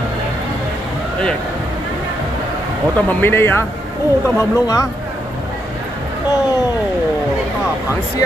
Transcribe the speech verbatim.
Cái gì? Ủa tôm hùm mini hả? Ô tôm hùm luôn hả? Ô à, 螃蟹